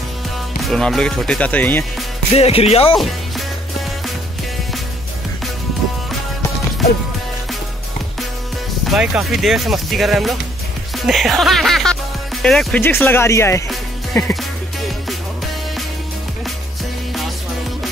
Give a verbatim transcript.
Ronaldo के छोटे चाचा यही हैं, देख रही हो। भाई काफी देर से मस्ती कर रहे हैं हम लोग। फिजिक्स लगा रिया है।